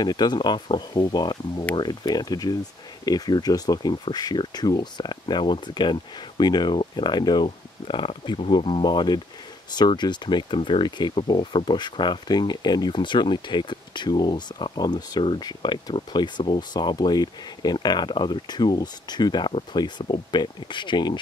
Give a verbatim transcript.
And it doesn't offer a whole lot more advantages if you're just looking for sheer tool set. Now, once again, we know, and I know uh, people who have modded surges to make them very capable for bushcrafting, and you can certainly take tools uh, on the surge, like the replaceable saw blade, and add other tools to that replaceable bit exchange